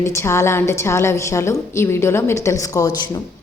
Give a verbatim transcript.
చాలా అంటే చాలా విషయాలు ఈ వీడియోలో మీరు తెలుసుకోవచ్చును.